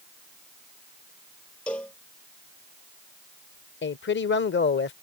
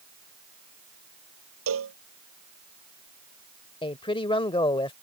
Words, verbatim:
A pretty rum go if